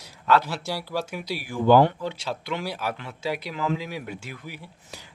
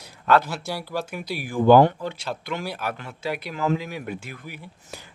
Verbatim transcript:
आत्महत्याओं की बात करें तो युवाओं और छात्रों में आत्महत्या के मामले में वृद्धि हुई है।